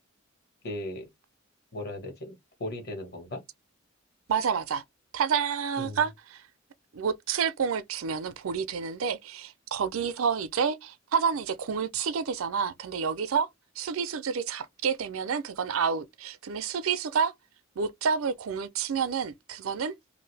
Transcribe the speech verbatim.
그 뭐라 해야 되지? 볼이 되는 건가? 맞아, 맞아. 타자가 음, 못 칠 공을 주면은 볼이 되는데, 거기서 이제 타자는 이제 공을 치게 되잖아. 근데 여기서 수비수들이 잡게 되면은 그건 아웃. 근데 수비수가 못 잡을 공을 치면은 그거는